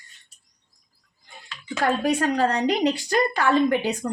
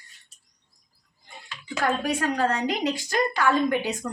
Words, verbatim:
కలిపేసాం కదండి. నెక్స్ట్ తాలింపు పెట్టేసుకుందాం.